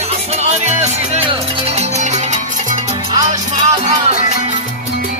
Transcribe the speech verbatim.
(no speech)